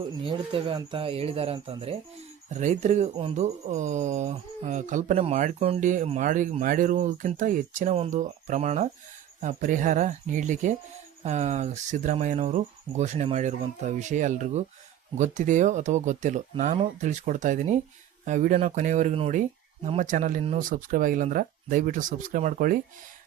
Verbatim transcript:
ನೀಡುತ್ತೇವೆ ಅಂತ ಹೇಳಿದ್ದಾರೆ ಅಂತಂದರೆ ರೈತರಿಗೆ ಒಂದು ಕಲ್ಪನೆ ಮಾಡಿಕೊಂಡು ಮಾಡಿ ಮಾಡಿರುವುದಕ್ಕಿಂತ ಹೆಚ್ಚಿನ ಒಂದು ಪ್ರಮಾಣ ಪರಿಹಾರ ನೀಡಲಿಕ್ಕೆ ಸಿದ್ದರಾಮಯ್ಯನವರು ಘೋಷಣೆ ಮಾಡಿರುವಂಥ ವಿಷಯ ಎಲ್ರಿಗೂ ಗೊತ್ತಿದೆಯೋ ಅಥವಾ ಗೊತ್ತಿಲ್ಲೋ ನಾನು ತಿಳಿಸ್ಕೊಡ್ತಾ ಇದ್ದೀನಿ. ವಿಡಿಯೋನ ಕೊನೆಯವರೆಗೂ ನೋಡಿ. ನಮ್ಮ ಚಾನಲ್ ಇನ್ನೂ ಸಬ್ಸ್ಕ್ರೈಬ್ ಆಗಿಲ್ಲ ಅಂದ್ರೆ ದಯವಿಟ್ಟು ಸಬ್ಸ್ಕ್ರೈಬ್ ಮಾಡ್ಕೊಳ್ಳಿ.